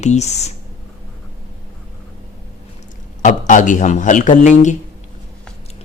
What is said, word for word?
तीस। अब आगे हम हल कर लेंगे।